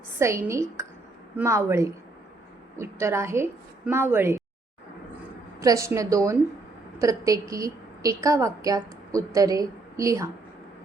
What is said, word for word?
सैनिक मावळे. उत्तर आहे मावळे. प्रश्न दोन. प्रत्येकी एका वाक्यात उत्तरे लिहा.